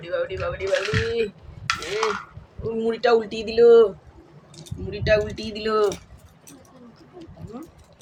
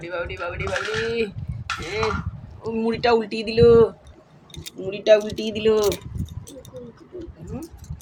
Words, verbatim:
বাবরি বাবরি বাবরি হ্যাঁ ও মুড়িটা উল্টিয়ে দিল মুড়িটা উল্টিয়ে দিল